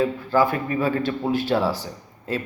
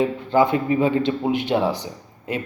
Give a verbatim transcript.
traffic বিভাগের যে police যারা আছে, এই